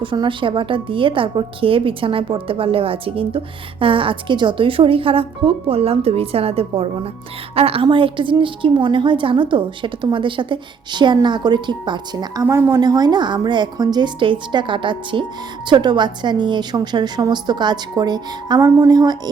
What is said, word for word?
সোনার সেবাটা দিয়ে তারপর খেয়ে বিছানায় পড়তে পারলে বাঁচি, কিন্তু আজকে যতই শরীর খারাপ হোক বললাম তো বিছানাতে পড়বো না। আর আমার একটা জিনিস কি মনে হয় জানো তো, সেটা তোমাদের সাথে শেয়ার না করে ঠিক পারছি না। আমার মনে হয় না আমরা এখন যে স্টেজটা কাটাচ্ছি ছোট বাচ্চা নিয়ে সংসারের সমস্ত কাজ করে, আমার মনে হয়